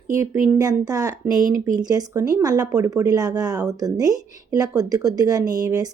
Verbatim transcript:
ఈ పిండి అంతా నెయ్యిని పీల్చేసుకొని మళ్ళీ పొడి పొడిలాగా అవుతుంది. ఇలా కొద్ది కొద్దిగా నెయ్యి వేసుకొని